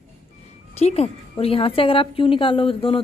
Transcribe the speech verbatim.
ठीक है। और यहाँ से अगर आप क्यू निकालोगे तो दोनों